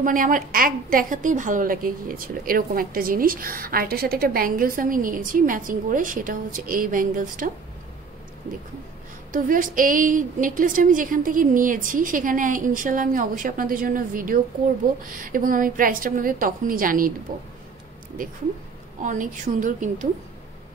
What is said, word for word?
মানে আমার এক দেখাতেই ভালো লাগে গিয়েছিল এরকম একটা জিনিস। আর এটার সাথে একটা ব্যাঙ্গেলস আমি নিয়েছি ম্যাচিং করে, সেটা হচ্ছে এই ব্যাঙ্গেলসটা দেখুন। তো ভিউয়ার্স এই নেকলেসটা আমি যেখান থেকে নিয়েছি সেখানে ইনশাল্লাহ আমি অবশ্যই আপনাদের জন্য ভিডিও করব এবং আমি প্রাইসটা আপনাদের তখনই জানিয়ে দেবো। দেখুন অনেক সুন্দর কিন্তু